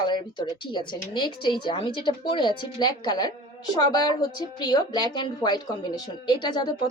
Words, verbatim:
কালারের ভিতরে। ঠিক আছে, নেক্সট এই যে আমি যেটা পরে আছি ব্ল্যাক কালার, সবার হচ্ছে প্রিয় ব্ল্যাক অ্যান্ড হোয়াইট কম্বিনেশন। এটা যাদের